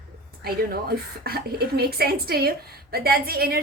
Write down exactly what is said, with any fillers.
I don't know if it makes sense to you, but that's the energy